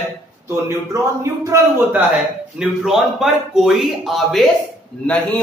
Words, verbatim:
तो neutron neutral होता है, न्यूट्रॉन पर कोई आवेश नहीं